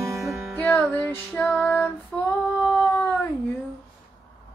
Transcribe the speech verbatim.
Look how they shine for you.